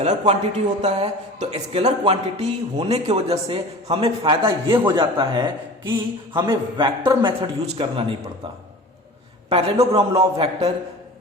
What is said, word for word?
Scalar quantity होता है। तो स्केलर क्वांटिटी होने की वजह से हमें फायदा यह हो जाता है कि हमें वेक्टर मेथड यूज करना नहीं पड़ता। Parallelogram law of vector